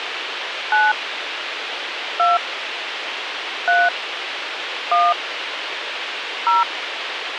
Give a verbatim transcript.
(no speech)